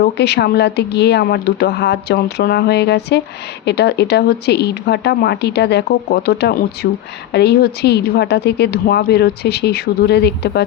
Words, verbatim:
ওকে সামলাতে গিয়ে আমার দুটো হাত যন্ত্রণা হয়ে গেছে। এটা এটা হচ্ছে ইটভাটা, মাটিটা দেখো কতটা উঁচু, আর এই হচ্ছে ইটভাটা থেকে ধোঁয়া বেরোচ্ছে সেই সুদূরে দেখতে পাচ্ছি।